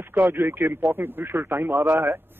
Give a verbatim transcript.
इसका जो एक इम्पोर्टेंट क्रूशियल टाइम आ रहा है